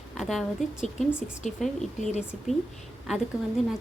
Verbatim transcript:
அதாவது chicken sixty five idli recipe. அதுக்கு வந்து நான்